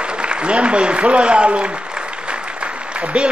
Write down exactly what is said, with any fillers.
Nyemba én felajánlom a Béla